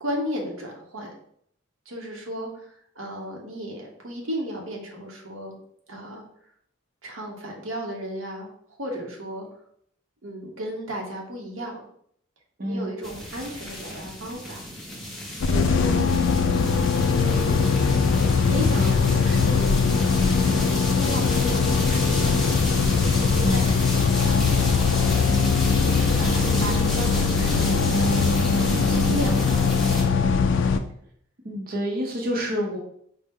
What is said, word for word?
观念的转换。就是说，呃，你也不一定要变成说，啊、唱反调的人呀，或者说，嗯，跟大家不一样，你有一种安全的表达方法，非常非常适你的意思就是我